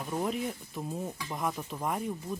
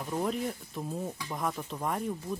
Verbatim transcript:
Аврорі, тому багато товарів буде.